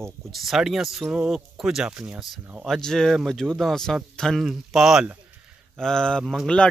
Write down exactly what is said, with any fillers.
कुछ साड़ियाँ सुनो कुछ अपनियाँ सुनाओ। अज मौजूद हाँ असां थनपाल मंगला